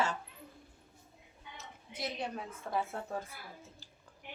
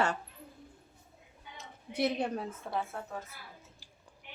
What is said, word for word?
ಜೀರಿಗೆ ಮೆಣಸು ರಸ ತೋರಿಸ್ತೀನಿ.